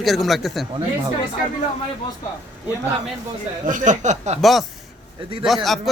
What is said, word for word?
কিরকম লাগতেছে? অনেক ভালো। বস, বস, আপকো